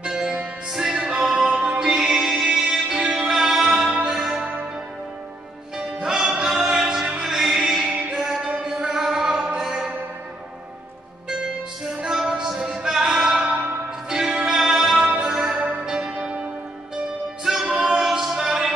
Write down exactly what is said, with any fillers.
Sing along with me if you're out there. Don't let you believe that you're out there. Stand up and say it loud if you're out there. Tomorrow's starting